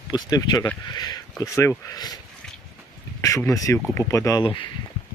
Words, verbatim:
Пустив вчора, косив, щоб на сівку попадало.